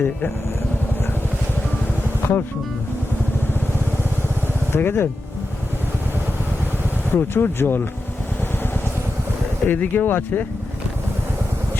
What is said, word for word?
খুব সুন্দর দেখেছেন, প্রচুর জল। এদিকেও আছে